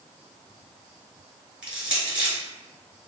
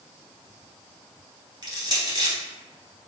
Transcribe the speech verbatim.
(no speech)